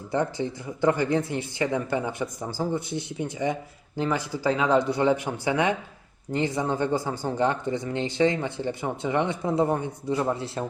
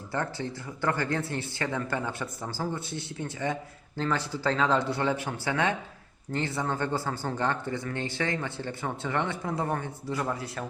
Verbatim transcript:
tak? Czyli tro trochę więcej niż siedem P na przykład z Samsungu trzydzieści pięć E. No i macie tutaj nadal dużo lepszą cenę niż za nowego Samsunga, który jest mniejszy i macie lepszą obciążalność prądową, więc dużo bardziej się